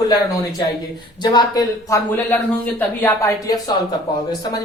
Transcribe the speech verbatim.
Learn होनी चाहिए। जब आपके फार्मूले लर्न होंगे तभी आप आई टी एफ सॉल्व कर पाओगे। समझ